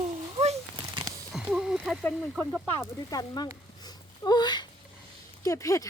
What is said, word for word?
โอ้ยใครเป็นเหมือนคนเขาป่าไปด้วยกันมั่งโอ้ยเก็บเห็ด